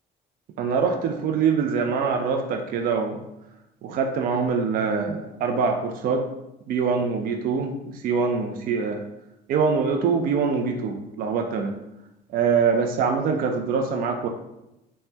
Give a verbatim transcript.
انا رحت الفور ليفل زي ما انا عرفتك كده و... وخدت معاهم الاربع كورسات بي واحد وبي اتنين سي واحد وسي اي واحد و اي اتنين بي واحد وبي اتنين لخبطت تمام. آه بس عامة كانت الدراسة معاك